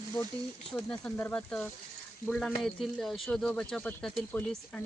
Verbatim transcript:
बोटी शोधण्यासंदर्भात बुलढाणा येथील शोध व बचाव पथकातील पोलीस आणि